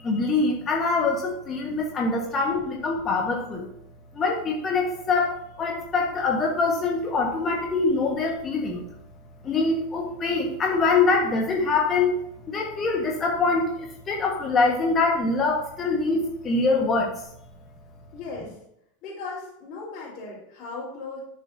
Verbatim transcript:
believe, and I also feel misunderstanding become powerful when people accept or expect the other person to automatically know their feelings, need, or pain, and when that doesn't happen, they feel disappointed instead of realizing that love still needs clear words. Yes, because no matter how close